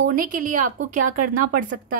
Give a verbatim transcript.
होने के लिए आपको क्या करना पड़ सकता